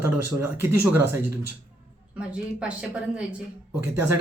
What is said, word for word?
वर्ष किती शुगर असायची तुमची? माझी पाचशे पर्यंत जायची. ओके, त्यासाठी